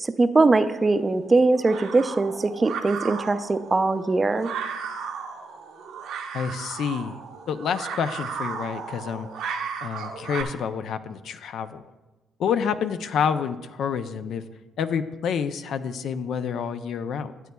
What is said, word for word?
So people might create new games or traditions to keep things interesting all year. I see. So last question for you, right? Because I'm uh, curious about what happened to travel. What would happen to travel and tourism if every place had the same weather all year round?